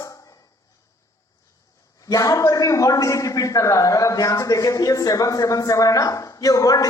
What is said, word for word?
यहां पर भी वन डिजिट रिपीट कर रहा है। अगर आप ध्यान से देखें तो ये सेवन सेवन सेवन है ना, ये वन